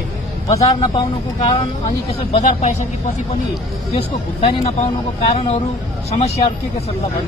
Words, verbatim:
बजार नपाउनुको कारण अनि त्यसै बजार पाइसकेपछि पनि त्यसको भुक्तानी नपाउनुको कारणहरू समस्याहरू के के छन् ल?